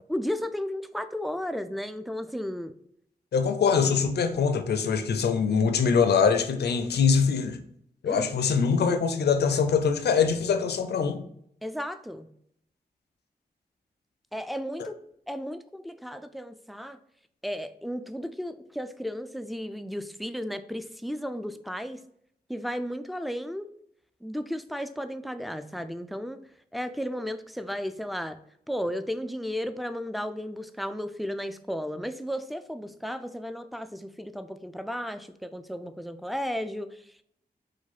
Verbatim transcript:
o dia só tem vinte e quatro horas, né? Então, assim... Eu concordo, eu sou super contra pessoas que são multimilionárias que têm quinze filhos. Eu acho que você nunca vai conseguir dar atenção para todos. Cara, é difícil dar atenção para um. Exato. É, é, muito, é muito complicado pensar é, em tudo que, que as crianças e, e os filhos, né, precisam dos pais, que vai muito além do que os pais podem pagar, sabe? Então, é aquele momento que você vai, sei lá, pô, eu tenho dinheiro para mandar alguém buscar o meu filho na escola, mas se você for buscar, você vai notar se seu filho tá um pouquinho para baixo, porque aconteceu alguma coisa no colégio.